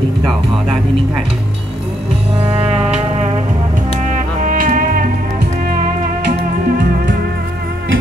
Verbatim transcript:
听到哈，大家听听看。